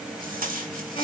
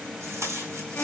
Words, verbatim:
(no speech)